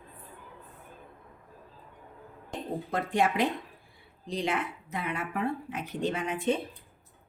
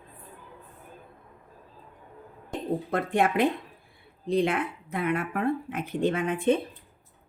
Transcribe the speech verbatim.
ઉપરથી આપણે લીલા ધાણા પણ નાખી દેવાના છે.